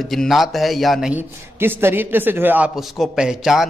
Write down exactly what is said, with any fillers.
जिन्नात है या नहीं, किस तरीके से जो है आप उसको पहचान